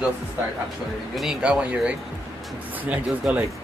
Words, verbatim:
Just to start actually. You didn't got one year, right? I just got like